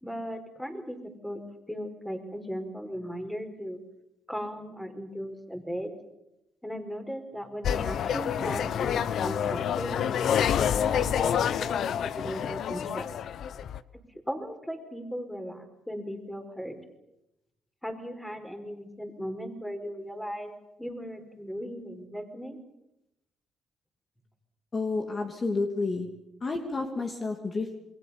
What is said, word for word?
But Carnegie's approach feels like a gentle reminder to calm our egos a bit. And I've noticed that when we ask him to pause for a second, it's almost like people relax when they feel heard. Have you had any recent moment where you realized you weren't really listening? Oh, absolutely. I caught myself drift